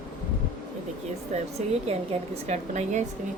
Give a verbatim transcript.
ये देखिए इस टाइप से ये कैन कैन की स्कर्ट बनाई है। इसके